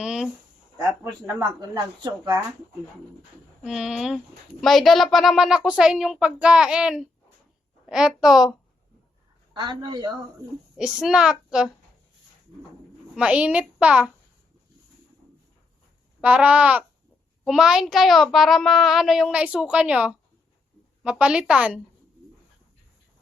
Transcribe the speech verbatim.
Mm. Tapos na nagsuka. Mm. May dala pa naman ako sa inyong pagkain. Eto. Ano yun? Snack. Mainit pa. Para kumain kayo para maano yung naisuka nyo. Mapalitan.